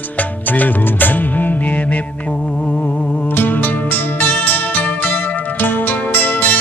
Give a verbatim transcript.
വെറുമന്യനെ പോ